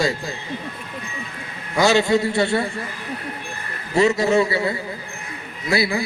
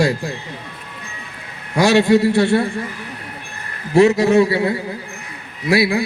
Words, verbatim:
हाँ रफीउद्दीन चाचा बोर कर रहे हो क्या मैं? नहीं ना।